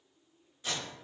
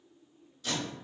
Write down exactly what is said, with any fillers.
(no speech)